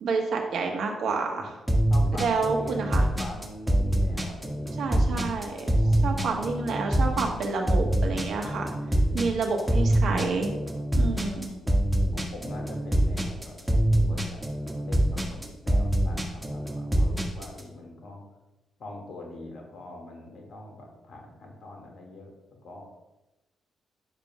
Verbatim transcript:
บริษัทใหญ่มากกว่าแล้วคุณนะคะใช่ใช่ชอบความนิ่งแล้วชอบความเป็นระบบอะไรเงี้ยค่ะมีระบบที่ใช้ผมว่าจะเป็นในคนเป็นคนแบบว่ามันก็คล่องตัวดีแล้วก็มันไม่ต้องแบบผ่านขั้นตอนอะไรเยอะแล้วก็